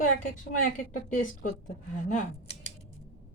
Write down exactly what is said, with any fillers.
তো এক এক সময় এক একটা টেস্ট করতে হয় না।